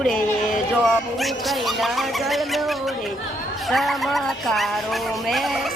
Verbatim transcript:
જો કઈ નજર નો રે ચમકારો મેં